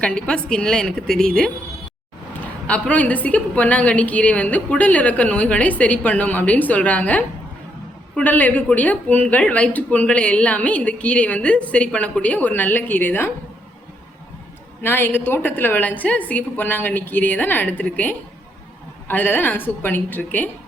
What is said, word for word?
கண்டிப்பாக ஸ்கின்னில் எனக்கு தெரியுது. அப்புறம் இந்த சிகப்பு பொன்னாங்கண்ணி கீரை வந்து குடல் இறக்க நோய்களை சரி பண்ணும் அப்படின்னு சொல்கிறாங்க. குடலில் இருக்கக்கூடிய புண்கள், வயிற்று புண்களை எல்லாமே இந்த கீரை வந்து சரி பண்ணக்கூடிய ஒரு நல்ல கீரை தான். நான் எங்கள் தோட்டத்தில் விளைஞ்ச சிகப்பு பொன்னாங்கண்ணி கீரையை தான் நான் எடுத்திருக்கேன். அதில் தான் நான் சூப் பண்ணிக்கிட்டு இருக்கேன்.